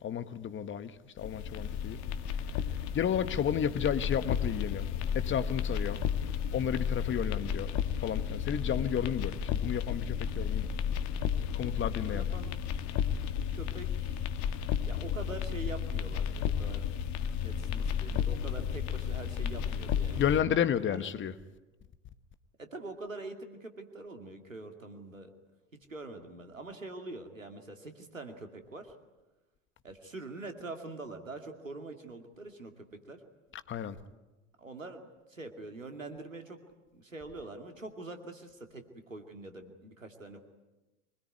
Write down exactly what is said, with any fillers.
Alman kurdu da buna dahil. İşte Alman çoban köpeği. Genel olarak çobanın yapacağı işi yapmakla ilgileniyor. Etrafını tarıyor. Onları bir tarafa yönlendiriyor falan. Yani seni canlı gördün mü böyle? İşte bunu yapan bir köpek gördün mü? Komutlar dinleyen. Köpek ya o kadar şey yapmıyorlar. O kadar o kadar tek başına her şeyi yapmıyordu. Yani. Yönlendiremiyordu yani sürüyü. E tabi o kadar eğitimli köpekler olmuyor köy ortamında. Hiç görmedim ben. Ama şey oluyor. Yani mesela sekiz tane köpek var. Yani sürünün etrafındalar. Daha çok koruma için oldukları için o köpekler. Aynen. Onlar şey yapıyor. Yönlendirmeye çok şey oluyorlar mı? Çok uzaklaşırsa tek bir koyun ya da birkaç tane